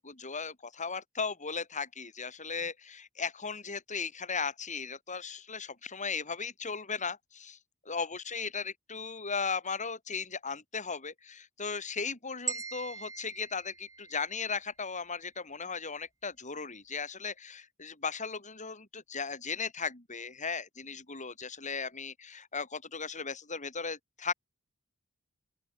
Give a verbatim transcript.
যোগা কথাবার্তাও বলে থাকি যে আসলে এখন যেহেতু এইখানে আছি, এটা তো আসলে সবসময় এভাবেই চলবে না। অবশ্যই এটার একটু আ আমারও চেঞ্জ আনতে হবে। তো সেই পর্যন্ত হচ্ছে গিয়ে তাদেরকে একটু জানিয়ে রাখাটাও আমার যেটা মনে হয় যে অনেকটা জরুরি। যে আসলে যে বাসার লোকজন যখন একটু জা জেনে থাকবে, হ্যাঁ? জিনিসগুলো যে আসলে আমি আ কতটুকু আসলে ব্যস্ততার ভেতরে থাক